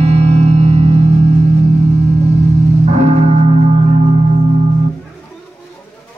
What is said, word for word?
(no speech)